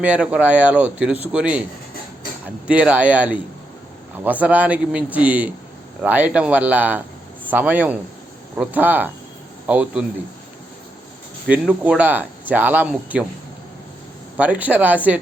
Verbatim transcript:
మేరకు రాయాలో తెలుసుకొని అంతే రాయాలి. అవసరానికి మించి రాయటం వల్ల సమయం వృధా అవుతుంది. పెన్ను కూడా చాలా ముఖ్యం. పరీక్ష రాసే